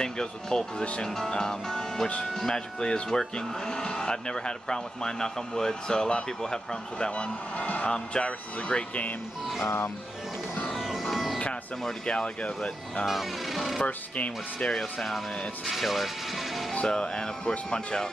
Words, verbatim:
Same goes with pole position, um, which magically is working. I've never had a problem with mine, knock on wood, so a lot of people have problems with that one. Um, Gyruss is a great game, um, kind of similar to Galaga, but um, first game with stereo sound, and it's just killer. So, and of course Punch-Out.